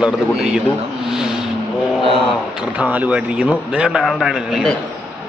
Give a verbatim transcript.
നടന്നുകൊണ്ടിരിക്കുന്നു. ശ്രദ്ധാലുവായിട്ടിരിക്കുന്നു.